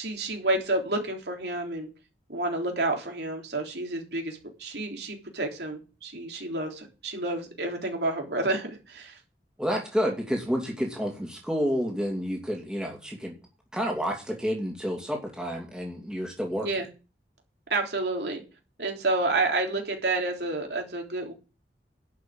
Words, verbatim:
she she wakes up looking for him and want to look out for him. So she's his biggest. She she protects him. She she loves she loves everything about her brother. Well, that's good because when she gets home from school, then you could, you know, she could kind of watch the kid until supper time, and you're still working. Yeah, absolutely. And so I, I look at that as a as a good